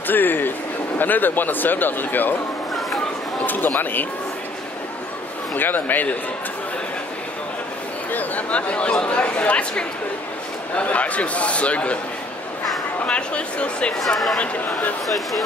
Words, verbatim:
Dude, I know the one that served us was a girl. We took the money. The guy that made it. Ice cream's good. Ice cream's so good. I'm actually still sick, so I'm not meant to eat it, so